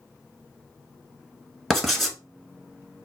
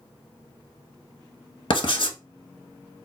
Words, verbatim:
(no speech)